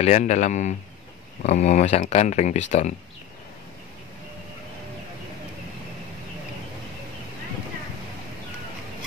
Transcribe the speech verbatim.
kalian dalam memasangkan ring piston.